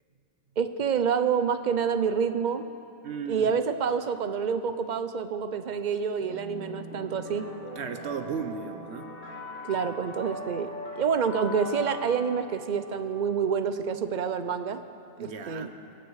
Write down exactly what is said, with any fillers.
Es que lo hago más que nada a mi ritmo y a Mm, veces pauso, cuando leo un poco pauso, me pongo a pensar en ello y el anime no es tanto así. claro, es todo boom, digamos, ¿no? Claro, pues entonces, este, y bueno, aunque, aunque sí el- hay animes que sí están muy muy buenos y que han superado al manga, este, Ya.